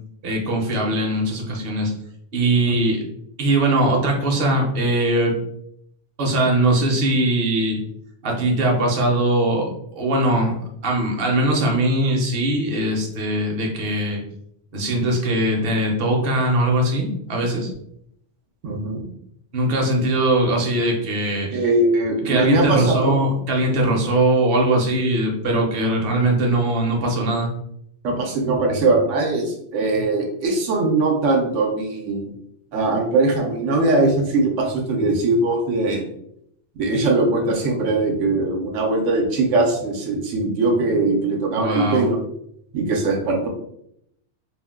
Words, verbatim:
eh, confiable en muchas ocasiones. Y, y bueno, otra cosa, eh, o sea, no sé si a ti te ha pasado, o bueno, am- al menos a mí sí, este, de que sientes que te tocan o algo así, a veces. Ujú. ¿Nunca has sentido así de que, Eh, que me, me alguien ha te pasado, rozó, que alguien te rozó o algo así, pero que realmente no, no pasó nada? no, pasé, no pareció ver nadie. Eh, eso no tanto. Mi, a, a mi pareja, a mi novia, a ella sí le pasó esto que decís vos de, de ella lo cuenta siempre, de que una vuelta de chicas se sintió que, que le tocaban el Wow. pelo y que se despertó.